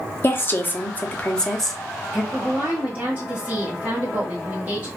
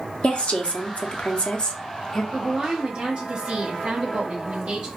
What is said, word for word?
Yes, Jason, said the princess. Captain Hawaiian went down to the sea and found a boatman who engaged